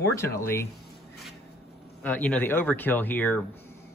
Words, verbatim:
Fortunately, uh, you know, the overkill here